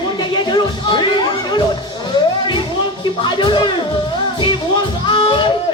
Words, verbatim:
หัวใจเย็นเดี๋ยวหลุดเดี๋ยวหลุดที่หัวที่ผ่านเดี๋ยวหลุดที่หัวอ้าว